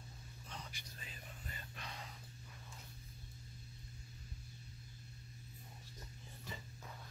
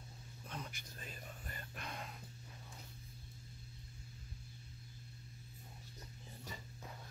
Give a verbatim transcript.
How much do they hit on that?